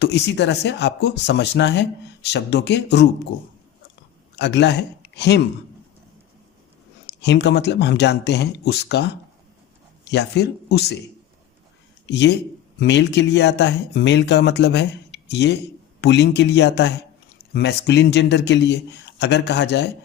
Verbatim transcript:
तो इसी तरह से आपको समझना है शब्दों के रूप को। अगला है हिम। हिम का मतलब हम जानते हैं उसका या फिर उसे। ये मेल के लिए आता है। मेल का मतलब है ये पुलिंग के लिए आता है, मैस्कुलिन जेंडर के लिए। अगर कहा जाए